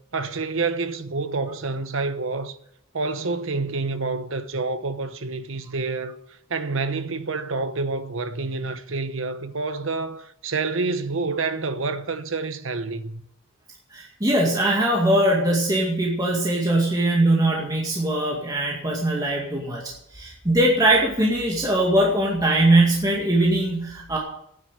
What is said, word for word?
Australia gives both options. I was also thinking about the job opportunities there, and many people talked about working in Australia because the salary is good and the work culture is healthy. Yes, I have heard the same people say Australians do not mix work and personal life too much. They try to finish uh, work on time and spend evening